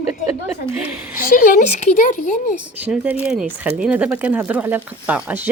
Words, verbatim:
شي يانيس كي داير يانيس؟ شنو دار يانيس؟ خلينا دابا كنهضروا على القطه.